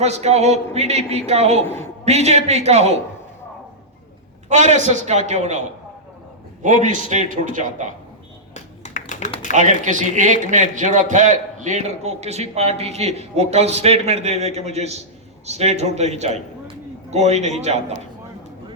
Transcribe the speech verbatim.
कांग्रेस का हो, पीडीपी का हो, बीजेपी का हो, आरएसएस का क्यों ना हो, वो भी स्टेट उठ जाता। अगर किसी एक में जरूरत है लीडर को किसी पार्टी की, वो कल स्टेटमेंट दे दे कि मुझे स्टेट हुड नहीं चाहिए, कोई नहीं चाहता।